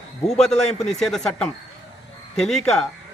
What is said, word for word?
భూబదలాయింపు నిషేధ చట్టం తెలియక